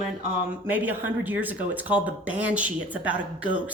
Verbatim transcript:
And um, maybe a hundred years ago, it's called The Banshee. It's about a ghost.